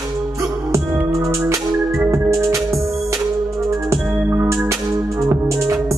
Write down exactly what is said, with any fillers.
(no speech)